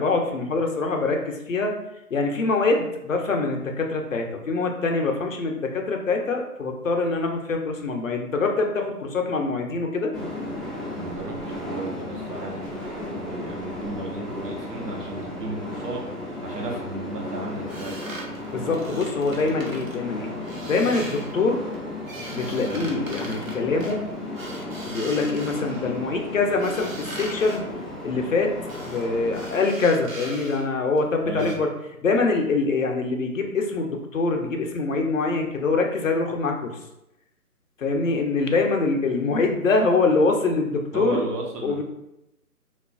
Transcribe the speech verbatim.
باقعد في المحاضرة الصراحة باركّز فيها، يعني في مواد بافهم من الدكاترة بتاعتها، وفي مواد تانية ما بافهمش من الدكاترة بتاعتها، فباضطر إن أنا آخد فيها كورس مع المعيد. أنت جرّبت تاخد كورسات مع المعيدين وكده؟ ما جربتش خالص الصراحة، المعيدين كويسين عشان تدّيني كورسات عشان أفهم المادة عندي كويس. بالضبط، بُص هو دايمًا إيه، دايمًا إيه، دايمًا الدكتور بتلاقيه يعني في كلامه بيقول لك إيه مثلًا ده المعيد كذا مثلًا في الsection اللي فات آآ قال كذا فاهمني، ده أنا هو تَبِّت عليك برضه. دايمًا ال ال يعني اللي بيجيب اسم الدكتور، بيجيب اسم معيد معيّن كده وركّز عليه وخُد معاه كورس. فاهمني، إن ال دايمًا ال المعيد ده هو اللي واصل هو للدكتور اللي وصل وب